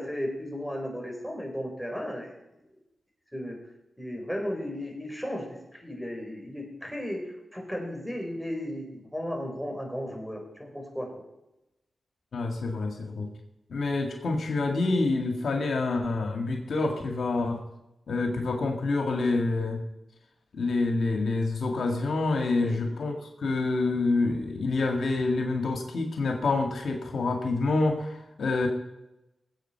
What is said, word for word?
Plus ou moins un adolescent, mais dans le terrain, il, il, vraiment, il, il change d'esprit, il, il est très focalisé, il est vraiment un grand, un grand joueur. Tu en penses quoi, toi? Ah, c'est vrai, c'est vrai. Mais tu- comme tu as dit, il fallait un, un buteur qui va, euh, qui va conclure les, les, les, les occasions et je pense que il y avait Lewandowski qui n'a pas entré trop rapidement. Euh,